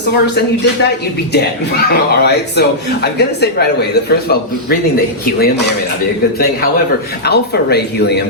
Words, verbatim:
source and you did that, you'd be dead. Alright, so I'm going to say right away that first of all, breathing the helium may or may not be a good thing. However, alpha ray helium